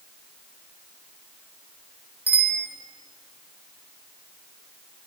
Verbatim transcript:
(no speech)